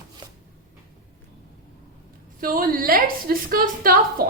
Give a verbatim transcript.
So let's discuss the